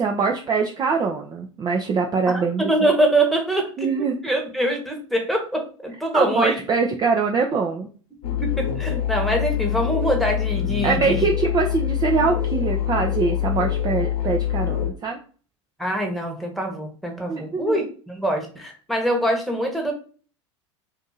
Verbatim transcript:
Se a morte pede carona, mas te dá parabéns. Meu Deus do céu. É tudo a ruim. Morte pede carona é bom. Não, mas enfim, vamos mudar de... de é meio que tipo assim, de serial killer, quase esse. A morte pede, pede carona, sabe? Ai, não, tem pavor, tem pavor. Ui, não gosto. Mas eu gosto muito do...